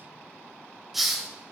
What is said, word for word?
(no speech)